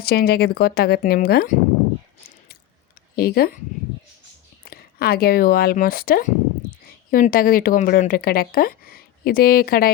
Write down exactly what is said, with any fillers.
Change ಆಗಿದ್ದು ಗೊತ್ತಾಗುತ್ತೆ ನಿಮ್ಗೆ. ಈಗ ಆಗ್ಯಾವ ಇವು ಆಲ್ಮೋಸ್ಟ್. ಇವನ್ನ ತೆಗೆದು ಇಟ್ಕೊಂಡ್ಬಿಡೋಣ್ರಿ ಕಡೆಕ್ಕೆ. ಇದೇ ಕಡಾಯಿ